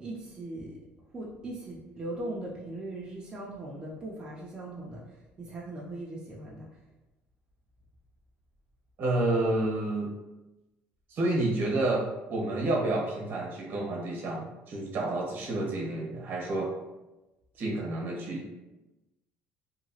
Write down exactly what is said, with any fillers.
一起互一起流动的频率是相同的，步伐是相同的，你才可能会一直喜欢他。呃，所以你觉得我们要不要频繁的去更换对象，就是找到适合自己那个人，还是说尽可能的去